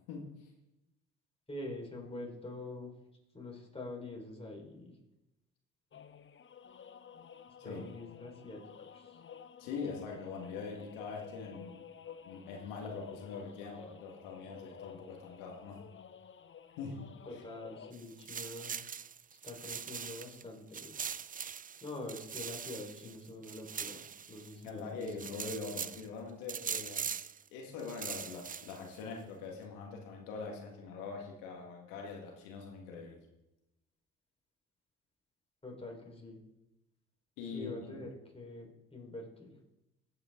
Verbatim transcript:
que se han vuelto unos estadounidenses ahí estadounidenses asiáticos. Sí, exacto. Bueno, y, hoy- y cada vez tienen, es más la proporción de lo que quedan los, los estadounidenses que están un poco estancados, ¿no? Total, sí, China está creciendo bastante. No, es que las ciudades chinas son una locura. No sé si Me las has encantaría ir, lo visto. veo. Y realmente, eh, eso, y bueno, las, las- las acciones, lo que decíamos antes, también todas las acciones tecnológicas, bancarias de los chinos son increíbles. Total que sí. Sí, va a Y tener que invertir.